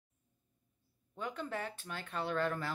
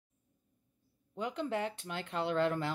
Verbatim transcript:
Welcome back to my Colorado Mountain